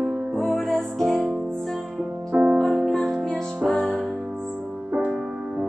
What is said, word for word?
wo das kitzelt und macht mir Spaß.